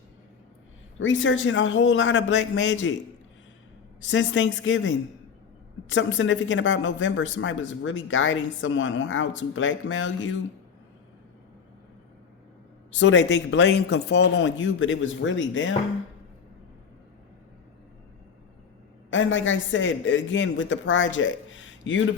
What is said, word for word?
Researching a whole lot of black magic since Thanksgiving. Something significant about November. Somebody was really guiding someone on how to blackmail you so that they blame can fall on you, but it was really them. And like I said, again, with the project, you the